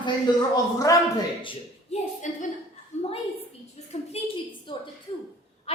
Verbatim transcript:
offender of rampage. Yes, and when my speech was completely distorted too.